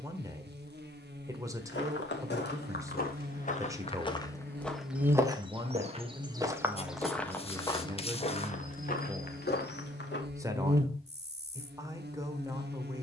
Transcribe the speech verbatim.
One day, it was a tale of a different sort that she told me, and one that opened his eyes to what he had never dreamed of before. Said on, "If I go not away